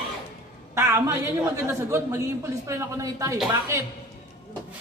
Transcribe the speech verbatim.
Tama, yan yung maganda sagot. Magiging police pa rin ako ng Itay. Bakit?